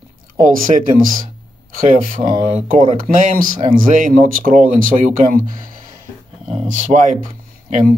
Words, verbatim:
all settings have uh, correct names and they not scrolling, so you can uh, swipe and